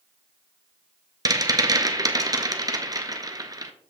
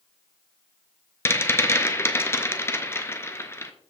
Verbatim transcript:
(no speech)